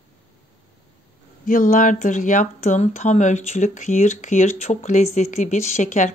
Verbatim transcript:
Yıllardır yaptığım tam ölçülü kıyır kıyır çok lezzetli bir şeker